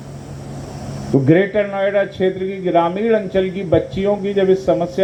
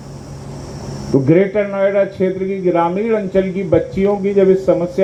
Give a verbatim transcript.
तो ग्रेटर नोएडा क्षेत्र की ग्रामीण अंचल की बच्चियों की जब इस समस्या